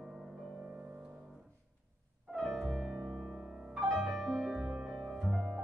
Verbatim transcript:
(no speech)